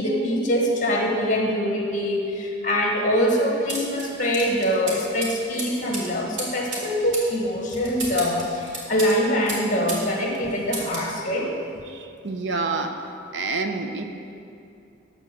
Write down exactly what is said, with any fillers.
It teaches charity and unity, and also Christmas spread uh, spreads peace and love. So festival keeps emotions uh, alive and uh, connected with the hearts, right? Yeah, and